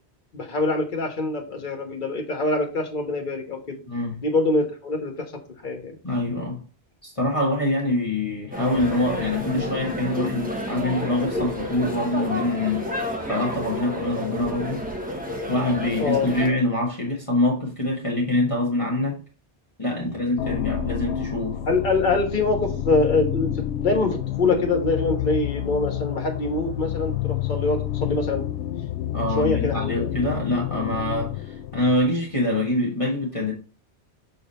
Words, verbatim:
باحاول أعمل كده عشان أبقى زي الراجل ده، بقيت أحاول أعمل كده عشان ربنا يبارك أو كده. إمم. دي برضه من التحولات اللي بتحصل في الحياة يعني. أيوه آه. الصراحة الواحد يعني بيحاول إن هو يعني كل شوية كده الواحد عارف أنت اللي هو بيحصل تطوّر برضه ما بين في علاقتك ما بينك وبين ربنا برضه، الواحد بيحس آه. بيبعد وما أعرفش إيه، بيحصل موقف كده يخلّيك إن أنت غصبٍ عنك لأ، أنت لازم ترجع، لازم تشوف. هل هل هل في موقف آآ في دايمًا في الطفولة كده دايمًا تلاقي اللي هو مثلًا أمّا حد يموت مثلًا تروح تصلّي له تصلّي مثلًا آه، شوية كده جيت حاجة عليه كده؟ وكده لأ، ما أنا ما باجيش كده، باجي باجي بالتد